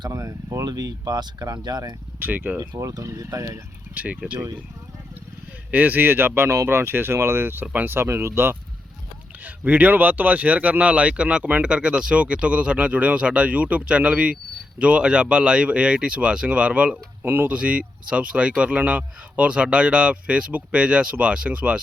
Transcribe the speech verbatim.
ਕਰਨ ਪੁਲ ਵੀ ਪਾਸ ਕਰਾਉਣ ਜਾ ਰਹੇ ਠੀਕ ਹੈ ਪੁਲ ਤੁਹਾਨੂੰ ਦਿੱਤਾ ਜਾਏਗਾ ਠੀਕ ਹੈ ਠੀਕ ਹੈ ਇਹ ਸੀ ਅਜਾਬਾ ਨੌ ਬਰਾਨ ਸ਼ੇਰ ਸਿੰਘ ਵਾਲਾ ਦੇ ਸਰਪੰਚ ਸਾਹਿਬ ਮੌਜੂਦਾ ਵੀਡੀਓ ਨੂੰ ਵੱਧ ਤੋਂ ਵੱਧ ਸ਼ੇਅਰ ਕਰਨਾ ਲਾਈਕ ਕਰਨਾ ਕਮੈਂਟ ਕਰਕੇ ਦੱਸਿਓ ਕਿੱਥੋਂ ਕਿੱਥੋਂ ਸਾਡੇ ਨਾਲ ਜੁੜੇ ਹੋ ਸਾਡਾ YouTube ਚੈਨਲ ਵੀ ਜੋ ਅਜਾਬਾ live A I T Subhash Singh ਵਾਰਵਾਲ ਉਹਨੂੰ ਤੁਸੀਂ ਸਬਸਕ੍ਰਾਈਬ ਕਰ ਲੈਣਾ ਔਰ ਸਾਡਾ ਜਿਹੜਾ Facebook ਪੇਜ ਹੈ ਸੁਭਾਸ਼ ਸਿੰਘ ਸੁਭਾਸ਼